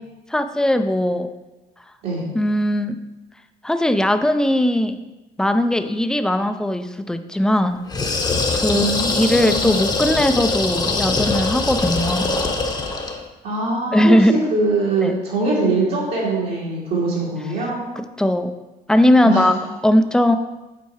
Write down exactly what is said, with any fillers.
사실 뭐, 음, 사실 야근이 많은 게 일이 많아서일 수도 있지만, 그 일을 또 못 끝내서도 야근을 하거든요. 네. 그쵸. 아니면 막 엄청